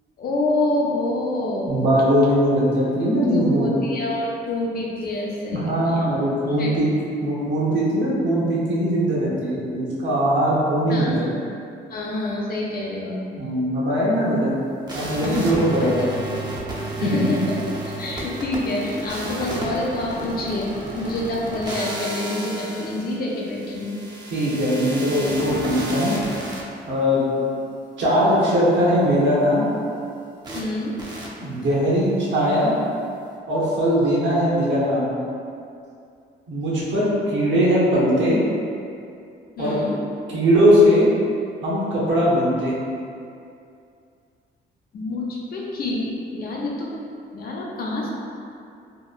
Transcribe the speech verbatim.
ओहो! बालों में लग जाती है ना जो नींबू। होती है और खून पीती है, सही है। हाँ, वो खून शिट। पी वो खून पीती है और खून पी के ही जिंदा रहती है, तो उसका आहार खून ही हाँ होता है। हाँ हाँ, सही कह रहे हो आप। हम्म, अब आया ना मजा। अब मेरी जोक पे आ जाओ। ठीक है, आपके पास सवाल है तो आप पूछिए। मुझे टफ लग रहा है इसके लिए क्योंकि मैं तो इजी लेके बैठी हूँ। ठीक है, मैं तो एक और पूछता हूँ। अ, चार अक्षर का है मेरा नाम, हम्म। गहरी छाया और फल देना है मेरा काम, मुझ पर कीड़े हैं पलते, और हम्म। कीड़ों से हम कपड़ा बुनते। मुझ पे की यार ये तो, यार आप कहाँ से